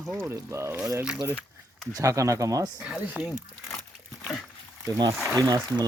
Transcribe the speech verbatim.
ওরে বাবা একবারে ঝাঁকা নাকা মাছ খালি শিং তো মাছ এই মাছ